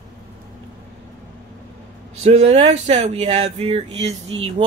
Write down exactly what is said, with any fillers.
So the next set we have here is the